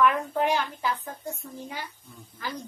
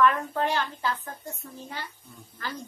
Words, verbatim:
বারণ করে, আমি তার সাথে শুনি না। আমি